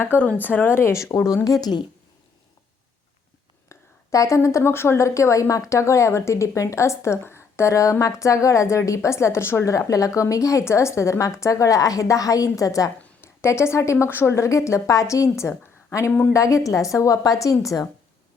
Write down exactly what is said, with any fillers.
करून सरळ रेष ओढून घेतली. त्याच्यानंतर मग शोल्डर केव्हाही मागच्या गळ्यावरती डिपेंड असतं. तर मागचा गळा जर डीप असला तर शोल्डर आपल्याला कमी घ्यायचं असतं. तर मागचा गळा आहे दहा इंचाचा, त्याच्यासाठी मग शोल्डर घेतलं पाच इंच आणि मुंडा घेतला सव्वा पाच इंच.